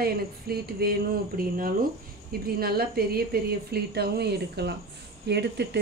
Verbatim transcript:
எனக்கு ஃப்ளீட் வேணும் அப்படின்னாலும் இப்படி நல்லா பெரிய பெரிய ஃப்ளீட்டாகவும் எடுக்கலாம். எடுத்துட்டு